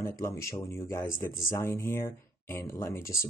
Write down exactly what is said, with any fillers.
Let me show you guys the design here, and let me just